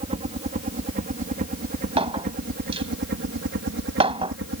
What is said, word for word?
(no speech)